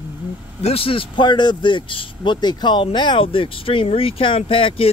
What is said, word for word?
This is part of the what they call now the Extreme Recon package.